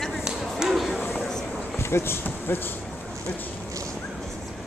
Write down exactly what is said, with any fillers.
It's, it's, it's.